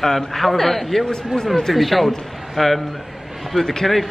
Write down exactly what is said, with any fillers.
Um, however, it? yeah, it was, wasn't particularly cold. Um, but the Cana